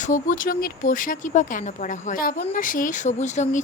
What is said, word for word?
সবুজ রঙের পোশাকই বা কেন পরা হয়? শ্রাবণ মাসে সবুজ রঙের